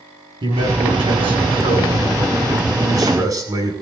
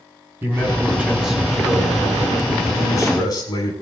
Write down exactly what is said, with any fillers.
Humanity tends to grow under stress later.